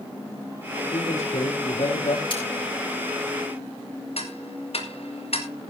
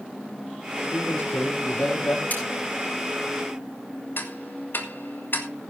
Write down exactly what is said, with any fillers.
Everything's clean. You got it back.